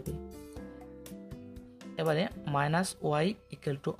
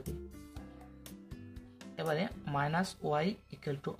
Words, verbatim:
এবারে minus Y equal to